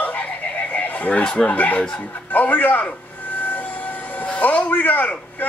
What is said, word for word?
Where he's from, basically. Oh, we got him. Oh, we got him.